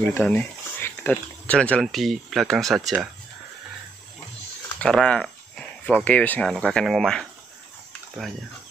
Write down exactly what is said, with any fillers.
Kita nih, kita jalan-jalan di belakang saja karena vlognya wis nganu kakek nang omah. Bahaya.